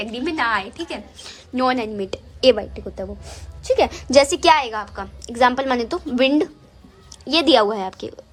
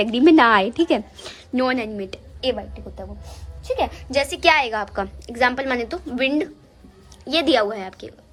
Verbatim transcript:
Category में ना आए, ठीक है, नॉन एनिमेट ए वाई टिक होता है वो, ठीक है। जैसे क्या आएगा आपका एग्जाम्पल माने तो विंड, ये दिया हुआ है आपके